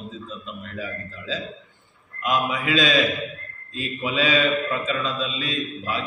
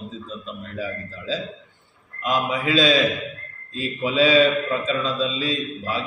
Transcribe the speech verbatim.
ಹೊಂದಿದ್ದಂಥ ಮಹಿಳೆ ಆಗಿದ್ದಾಳೆ. ಆ ಮಹಿಳೆ ಈ ಕೊಲೆ ಪ್ರಕರಣದಲ್ಲಿ ಭಾಗಿ